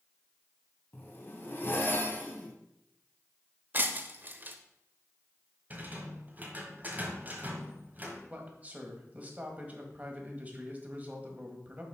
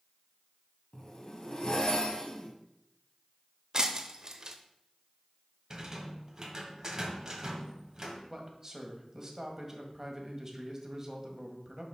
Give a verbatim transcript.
But, sir, the stoppage of private industry is the result of overproduction.